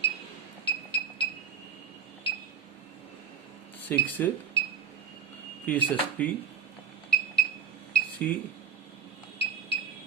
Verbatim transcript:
six pieces P C